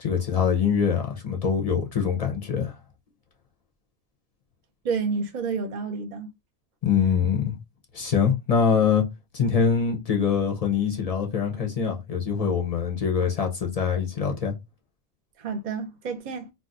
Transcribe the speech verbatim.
这个吉他的音乐啊，什么都有这种感觉。对，你说的有道理的。嗯，行，那今天这个和你一起聊得非常开心啊，有机会我们这个下次再一起聊天。好的，再见。